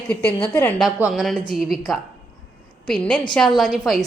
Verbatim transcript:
കിട്ടി നിങ്ങൾക്ക് രണ്ടാക്കും അങ്ങനെ ജീവിക്കാം. പിന്നെ ഇൻഷാ അല്ലാഹ് ഇനി ഫൈസൽ